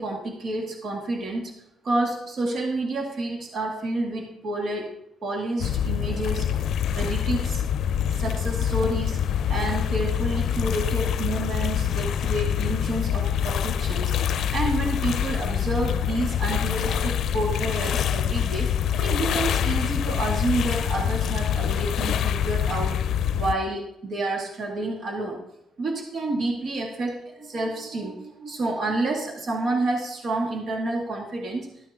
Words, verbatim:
complicates confidence because social media feeds are filled with poli- polished images, edited success stories, and carefully curated moments that create illusions of perfections. And when people observe these unrealistic portrayals every day, it becomes easy to assume that others have everything figured out while they are struggling alone, which can deeply affect self esteem. So, unless someone has strong internal confidence,